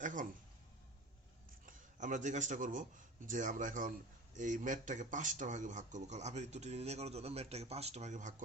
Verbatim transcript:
এখন আমরা যে কাজটা করব যে আমরা এখন এই ম্যাথটাকে পাঁচটা ভাগে ভাগ করবো, কারণ আপেক্ষিক ত্রুটি নির্ণয় করার জন্য ম্যাথটাকে পাঁচটা ভাগে ভাগ